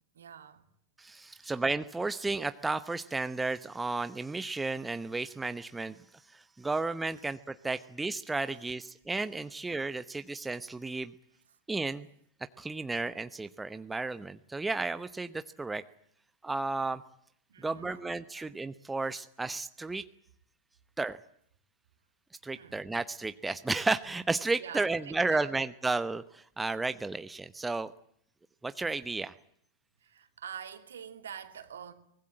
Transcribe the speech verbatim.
Yeah. So by enforcing a tougher standards on emission and waste management, government can protect these strategies and ensure that citizens live in a cleaner and safer environment. So yeah, I would say that's correct. Uh, Government should enforce a stricter, stricter, not strictest, but a stricter Yeah. environmental uh, regulation. So what's your idea? I think that. Um,